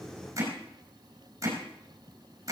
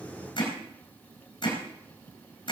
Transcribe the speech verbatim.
(no speech)